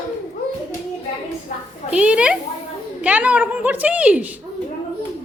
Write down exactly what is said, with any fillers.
কি রে, কেন ওরকম করছিস?